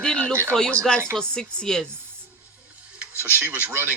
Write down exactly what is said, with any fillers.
Didn't look for you guys for six years. So she was running